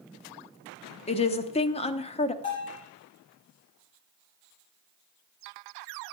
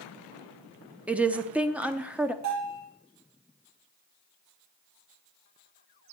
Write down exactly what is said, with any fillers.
It is a thing unheard of.